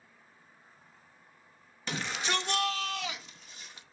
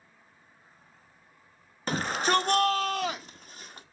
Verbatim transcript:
Two more!